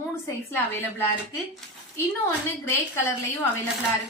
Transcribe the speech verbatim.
மூணு சைஸ்ல அவைலபிளா இருக்கு. இன்னும் ஒன்னு கிரே கலர்லயும் அவைலபிளா இருக்கு.